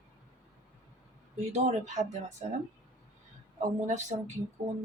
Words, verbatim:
بيضارب حد مثلا، أو منافسة ممكن يكون